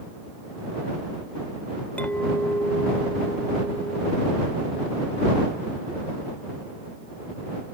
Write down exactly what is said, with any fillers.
(no speech)